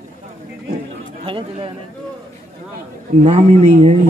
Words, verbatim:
नाम ही नहीं है।